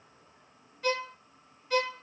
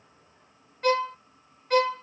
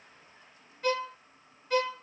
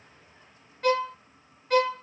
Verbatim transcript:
(no speech)